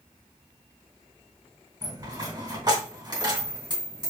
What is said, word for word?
(no speech)